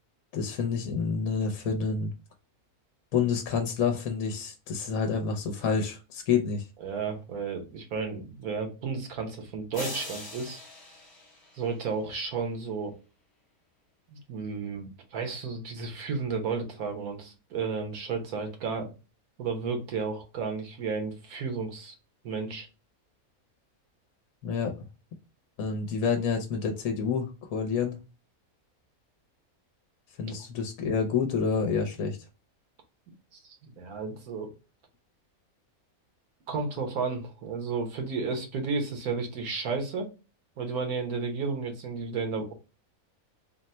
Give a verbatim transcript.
Das finde ich in, äh, für einen Bundeskanzler finde ich, das ist halt einfach so falsch. Das geht nicht. Ja, weil ich meine, wer Bundeskanzler von Deutschland ist, sollte auch schon so, mh, weißt du, diese führende Rolle tragen und ähm, Scholz halt gar, oder wirkt ja auch gar nicht wie ein Führungsmensch. Ja, ähm, die werden ja jetzt mit der C D U koalieren. Findest du das eher gut oder eher schlecht? Ja, also kommt drauf an. Also für die S P D ist es ja richtig scheiße, weil die waren ja in der Regierung, jetzt sind die wieder in der